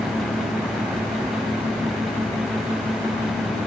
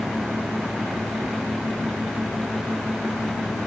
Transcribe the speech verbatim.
(no speech)